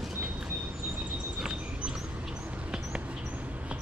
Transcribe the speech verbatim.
(no speech)